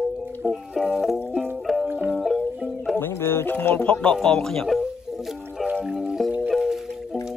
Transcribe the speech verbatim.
mình bây giờ mua phóc đọ co một cái nhỉ